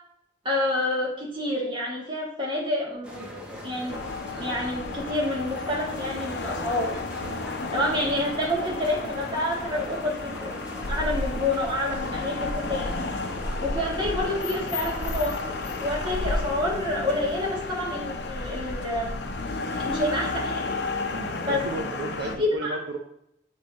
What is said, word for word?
آآ كتير، يعني فيها فنادق م يعني يعني كتير من مختلف يعني الأسعار، تمام، يعني أنت ممكن تلاقي في الغردقة سبع أوض أعلى من الجونة وأعلى من أماكن كتير، وفي هتلاقي برضه في سعر متوسط، وهتلاقي أسعار قليلة بس طبعًا ال ال مش هيبقى أحسن حاجة، بس أكيد مع